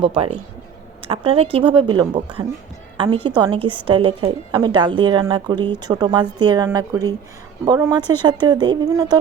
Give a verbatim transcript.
পারি। আপনারা কিভাবে বিলম্ব খান? আমি কিন্তু অনেক স্টাইলে খাই। আমি ডাল দিয়ে রান্না করি, ছোট মাছ দিয়ে রান্না করি, বড় মাছের সাথেও দিই, বিভিন্ন